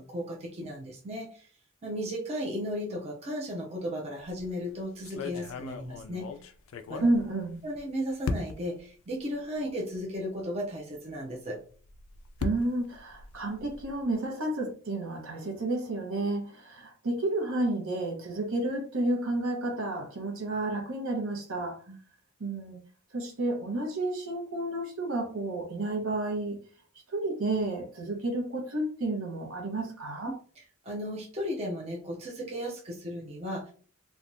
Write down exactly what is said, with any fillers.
効果的なんですね。まあ、短い祈りとか感謝の言葉から始めると続け Let's やすくな hammer ります on ね。mulch. Take あ one. うんの、うん。それをね、目指さないで、できる範囲で続けることが大切なんです。うん、完璧を目指さずっていうのは大切ですよね。できる範囲で続けるという考え方、気持ちが楽になりました。うん、そして同じ信仰の人がこういない場合、一人で続けるコツっていうのもありますか？あの、一人でもね、こう続けやすくするには、